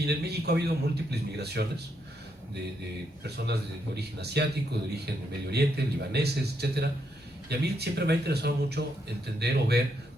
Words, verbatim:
Y en México ha habido múltiples migraciones de, de personas de origen asiático, de origen de Medio Oriente, libaneses, etcétera. Y a mí siempre me ha interesado mucho entender o ver